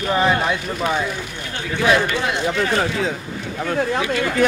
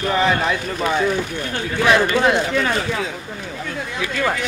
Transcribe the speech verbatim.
Nice look भाई।